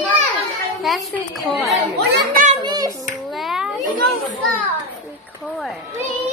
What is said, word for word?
Let's record. Let's record.